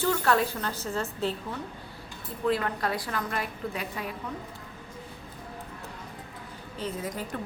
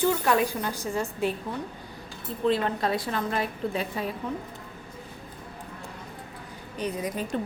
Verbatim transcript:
প্রচুর কালেকশন আসছে, জাস্ট দেখুন কি পরিমাণ কালেকশন। আমরা একটু দেখাই এখন, এই যে দেখেন একটু